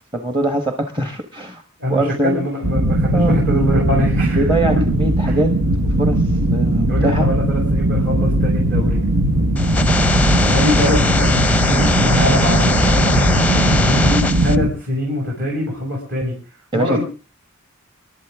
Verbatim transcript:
فالموضوع ده حصل اكتر. عشان كده وارسنال ما ما- ما خدتش واحد آه، الله يرضى عليك. بيضيع كميه حاجات وفرص آه، الراجل ده متاحه. بقى ثلاث سنين بيخلص تاني الدوري. ثلاث سنين متتالي بخلص تاني. يا باشا، مرة